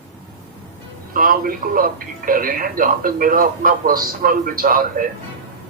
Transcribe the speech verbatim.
हाँ बिल्कुल आप ठीक कह रहे हैं। जहां तक मेरा अपना पर्सनल विचार है